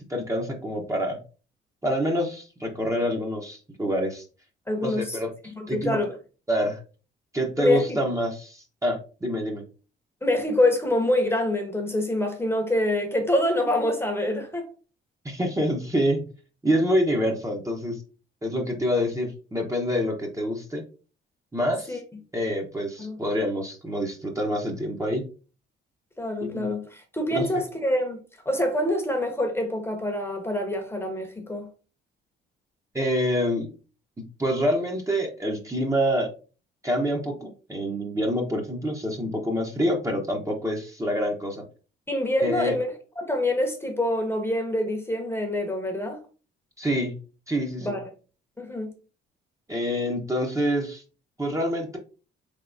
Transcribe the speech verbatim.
sí te alcanza como para, para al menos recorrer algunos lugares. No sé, Algunos, pero sí, te porque quiero claro, preguntar, ¿qué te gusta México, más? Ah, dime, dime. México es como muy grande, entonces imagino que, que todo no vamos a ver. Sí, y es muy diverso, entonces es lo que te iba a decir, depende de lo que te guste Sí, más, eh, pues claro, podríamos como disfrutar más el tiempo ahí. claro, Y claro. ¿Tú no piensas sé, que, o sea, cuándo es la mejor época para, para viajar a México? em, pues realmente el clima cambia un poco. En invierno, por ejemplo, se hace un poco más frío, pero tampoco es la gran cosa. Invierno en Eh, México también es tipo noviembre, diciembre, enero, ¿verdad? sí, sí, sí, sí. Vale. Ujú. Entonces, pues realmente.